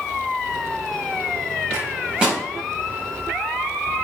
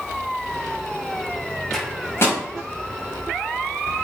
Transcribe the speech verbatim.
(no speech)